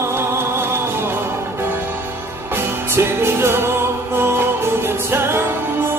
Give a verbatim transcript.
재미도 없고 우연찮